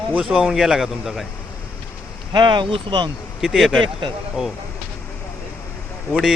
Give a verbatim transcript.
ऊस वाहून गेला का तुमचा काय? हा ऊस वाहून किती एकर? हो. उडी